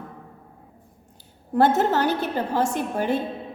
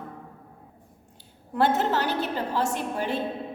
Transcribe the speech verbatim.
मधुर वाणी के प्रभाव से बड़े